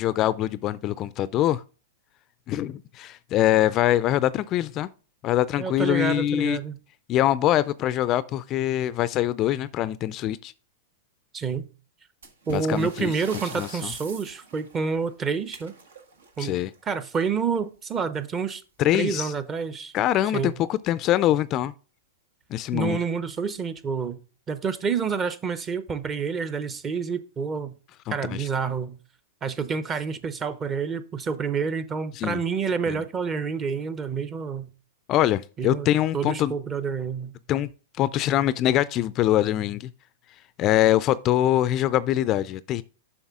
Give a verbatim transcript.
jogar o Bloodborne pelo computador, é, vai, vai rodar tranquilo, tá? Vai rodar Eu tô tranquilo ligado, eu tô e, ligado. e é uma boa época pra jogar porque vai sair o dois, né, pra Nintendo Switch. Sim. O meu Basicamente isso, primeiro contato com continuação. Souls foi com o três, né? Com- Sei. Cara, foi no, sei lá, deve ter uns três anos Três? atrás. Caramba, tem Sim. pouco tempo, você é novo então, nesse No, mundo. no mundo Souls, sim, tipo, deve ter uns três anos atrás que eu comecei, eu comprei ele, as D L Cs e, pô, cara, Fantástico. bizarro. Acho que eu tenho um carinho especial por ele, por ser o primeiro, então, pra Sim, mim, ele é melhor sim. que o Elden Ring ainda, mesmo, Olha, eu mesmo tenho um todo o ponto, escopo do Elden Ring. eu tenho um ponto extremamente negativo pelo Elden Ring. É o fator rejogabilidade. É terrível.